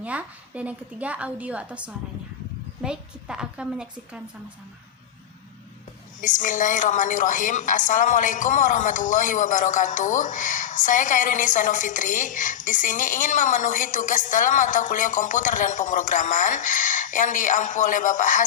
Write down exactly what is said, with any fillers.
dan yang ketiga audio atau suaranya. Baik, kita akan menyaksikan sama-sama. Bismillahirrahmanirrahim. Assalamualaikum warahmatullahi wabarakatuh. Saya Khairuni Sanofitri. Di sini ingin memenuhi tugas dalam mata kuliah komputer dan pemrograman yang diampu oleh Bapak